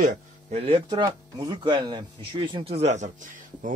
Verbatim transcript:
Электромузыкальная. Еще есть синтезатор.